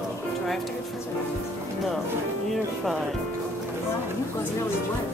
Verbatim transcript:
Do I have to go first? No, you're fine. Oh, you go really well.